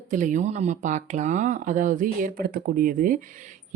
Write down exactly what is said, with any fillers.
இதுலையும் நம்ம பார்க்கலாம். அதாவது ஏற்படுத்தக்கூடியது